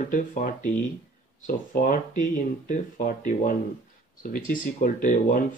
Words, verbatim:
to forty. So forty into forty-one. So which is equal to one